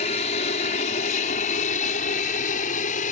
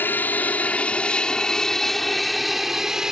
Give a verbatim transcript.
(no speech)